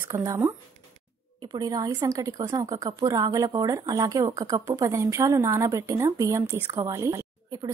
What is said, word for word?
చేసుకుందాము. ఇప్పుడు ఈ రాగి సంకటి కోసం ఒక కప్పు రాగుల పౌడర్ అలాగే ఒక కప్పు పది నిమిషాలు నానబెట్టిన బియ్యం తీసుకోవాలి. ఇప్పుడు